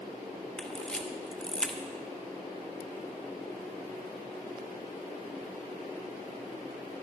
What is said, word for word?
(no speech)